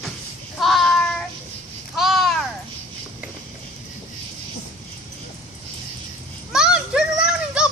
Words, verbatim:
Car. Car. Mom, turn around and go